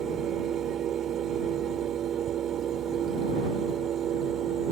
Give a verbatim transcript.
(no speech)